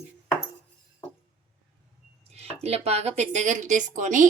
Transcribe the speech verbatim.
ఇలా బాగా పెద్దగా రుద్దేసుకొని